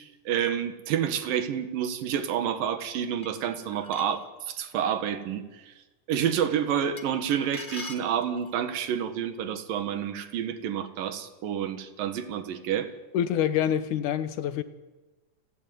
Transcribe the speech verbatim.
Ähm, dementsprechend muss ich mich jetzt auch mal verabschieden, um das Ganze nochmal verar- zu verarbeiten. Ich wünsche auf jeden Fall noch einen schönen restlichen Abend. Dankeschön auf jeden Fall, dass du an meinem Spiel mitgemacht hast. Und dann sieht man sich, gell? Ultra gerne, vielen Dank. Es hat auf jeden